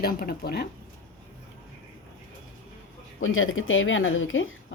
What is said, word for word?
தான் பண்ண போகிறேன். கொஞ்சம் அதுக்கு தேவையான அளவுக்கு